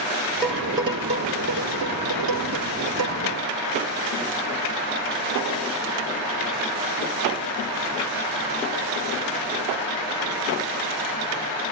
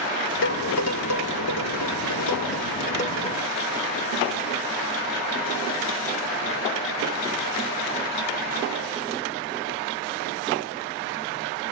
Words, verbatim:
(no speech)